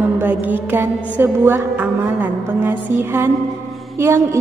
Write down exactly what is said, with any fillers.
membagikan sebuah amalan pengasihan yang